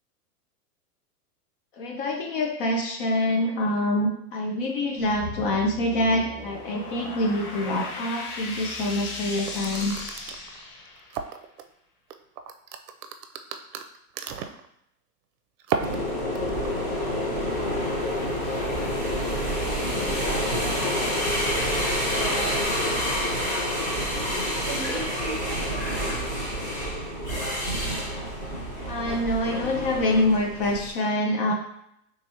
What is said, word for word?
Regarding your question, um, I really love to answer that, but I think we need to wrap up. Thank you so much for your time. Uh, no, I don't have any more question. Uh,